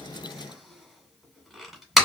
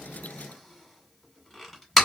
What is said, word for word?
(no speech)